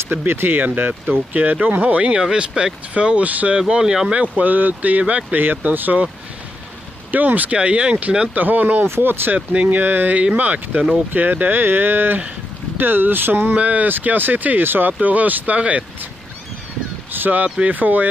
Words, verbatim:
beteendet, och de har ingen respekt för oss vanliga människor ute i verkligheten, så de ska egentligen inte ha någon fortsättning i makten, och det är du som ska se till så att du röstar rätt så att vi får